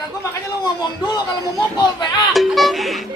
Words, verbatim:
Nah, gue makanya lu ngomong dulu kalau mau mukul P A.